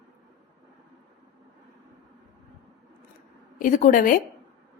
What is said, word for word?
இது கூடவே